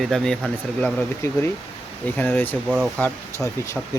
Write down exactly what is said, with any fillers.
এই দামে এই ফার্নিচারগুলো আমরা বিক্রি করি। এখানে রয়েছে বড় খাট ছয় ফিট সাত